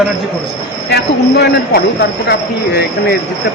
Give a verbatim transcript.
এত উন্নয়নের পরেও তারপরে আপনি এখানে জিততে